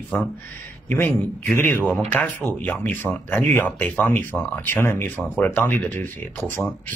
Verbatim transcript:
蜂，因为你举个例子，我们甘肃养蜜蜂，咱就养北方蜜蜂啊，清冷蜜蜂或者当地的这些土蜂。